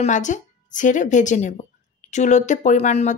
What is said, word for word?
মাঝে ছেড়ে ভেজে নেব। চুলোতে পরিমাণ মতো